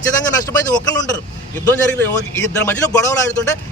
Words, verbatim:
ఖచ్చితంగా నష్టపోయేది ఒక్కళ్ళు ఉంటారు. యుద్ధం జరిగిన ఇద్దరి మధ్యలో గొడవలు ఆడుతుంటే